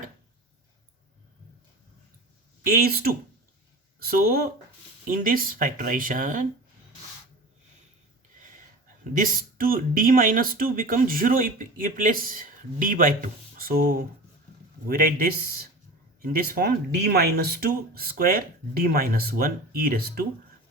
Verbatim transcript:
A is two. So in this factorization, this two d minus two becomes zero if you place d by two. So we write this in this form: d minus two square d minus one e raised to